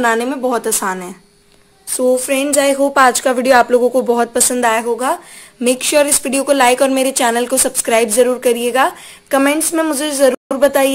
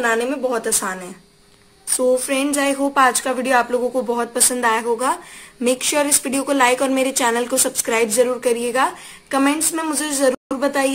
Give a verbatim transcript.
बनाने में बहुत आसान है। सो फ्रेंड्स, आई होप आज का वीडियो आप लोगों को बहुत पसंद आया होगा। मेक श्योर इस वीडियो को लाइक और मेरे चैनल को सब्सक्राइब जरूर करिएगा। कमेंट्स में मुझे जरूर बताइए